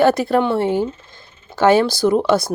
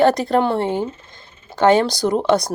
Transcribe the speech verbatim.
अतिक्रम मोहीम कायम सुरू असणार.